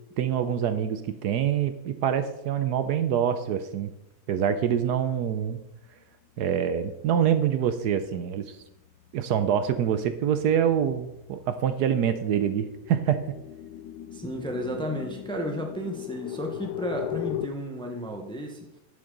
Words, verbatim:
Tenho alguns amigos que têm e parece ser um animal bem dócil, assim. Apesar que eles não, é, não lembram de você, assim. Eles são dóceis com você porque você é o, a fonte de alimentos dele ali. Sim, cara, exatamente. Cara, eu já pensei, só que pra, pra mim ter um animal desse,